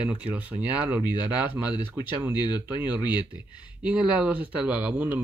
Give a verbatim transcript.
Ya no quiero soñar, lo olvidarás. Madre, escúchame, un día de otoño, ríete. Y en el lado dos está el vagabundo.